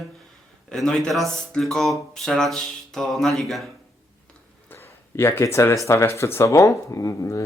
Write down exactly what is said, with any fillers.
No i teraz tylko przelać to na ligę. Jakie cele stawiasz przed sobą?